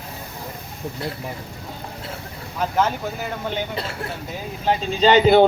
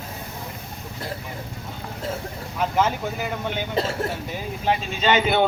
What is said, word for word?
ఆ గాలి వదిలేయడం వల్ల ఏమైపోతుందంటే ఇట్లాంటి నిజాయితీగా